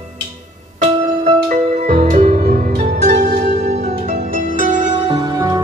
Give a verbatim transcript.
(no speech)